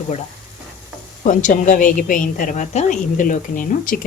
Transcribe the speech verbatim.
కూడా కొంచెంగా వేగిపోయిన తర్వాత ఇందులోకి నేను చికెన్